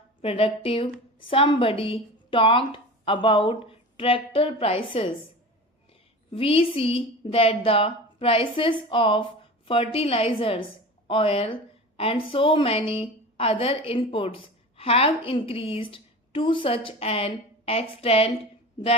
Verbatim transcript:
productive. Somebody talked about tractor prices. We see that the prices of fertilizers, oil, and so many other inputs have increased to such an extent